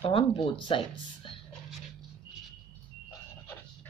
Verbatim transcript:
on both sides.